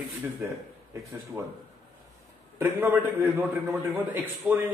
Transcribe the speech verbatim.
it is there, x raised to one. Trigonometric, there is no trigonometric, no exponential